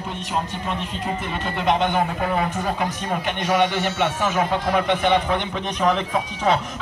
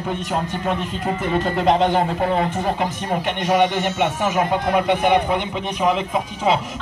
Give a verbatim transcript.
Position un petit peu en difficulté, le club de Barbazan, mais pour le moment toujours comme Simon. Canet-Jean la deuxième place, Saint-Jean pas trop mal placé à la troisième position avec Fortitour.